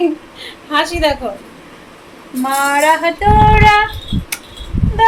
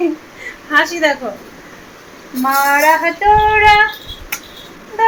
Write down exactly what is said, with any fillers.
হাসি দেখো, মারা তোরা